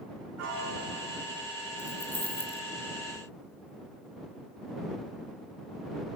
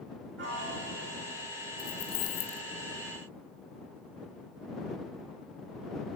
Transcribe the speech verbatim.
(no speech)